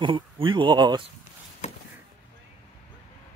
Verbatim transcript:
We lost.